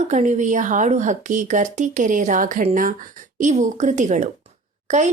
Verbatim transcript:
ಕಣಿವೆಯ ಹಾಡು ಹಕ್ಕಿ, ಗರ್ತಿಕೆರೆ ರಾಘಣ್ಣ ಇವು ಕೃತಿಗಳು.